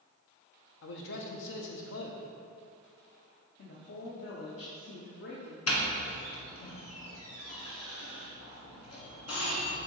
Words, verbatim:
I was dressed in citizen's clothing. And the whole village seemed greatly pleased.